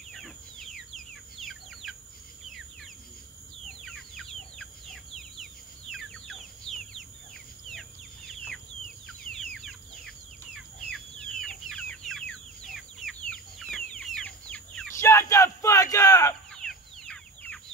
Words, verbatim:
Shut the fuck up!